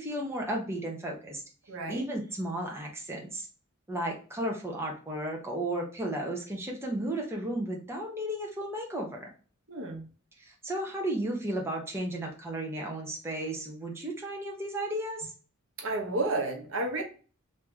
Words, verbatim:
feel more upbeat and focused. Right. Even small accents like colorful artwork or pillows can shift the mood of a room without needing a full makeover. Hmm. So, how do you feel about changing up color in your own space? Would you try any of these ideas? I would. I really